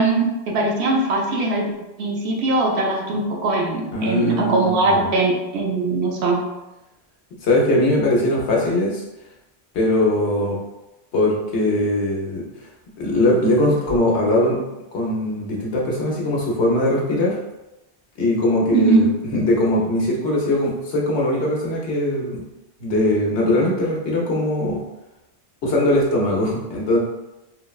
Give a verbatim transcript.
¿Te parecían fáciles al principio o tardaste un poco en, en acomodarte en, en eso? Sabes que a mí me parecieron fáciles, pero porque le, le he con- como hablado con distintas personas, así como su forma de respirar, y como que Ujú. de como mi círculo he sido como- soy como la única persona que de naturalmente respiro como usando el estómago. Entonces,